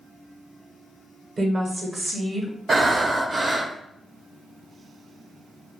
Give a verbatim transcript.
They must succeed